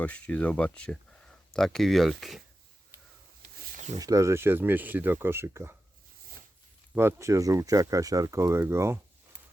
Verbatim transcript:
Zobaczcie, taki wielki. Myślę, że się zmieści do koszyka. Zobaczcie żółciaka siarkowego.